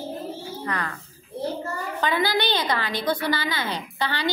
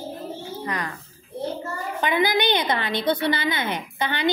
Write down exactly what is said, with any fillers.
हाँ, पढ़ना नहीं है, कहानी को सुनाना है। कहानी